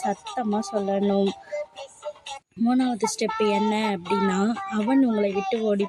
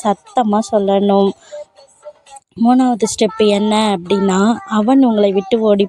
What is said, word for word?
சத்தமாக சொல்லணும். மூணாவது ஸ்டெப்பு என்ன அப்படின்னா, அவன் உங்களை விட்டு ஓடி